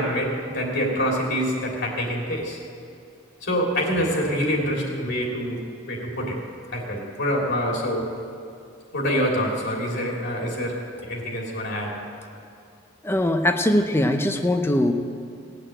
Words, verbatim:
admit that the atrocities that had taken place. So I think that's a really interesting way to way to put it. I felt. What are, uh, so, what are your thoughts? Or is there uh, is there anything else you want to add? Oh, absolutely. I just want to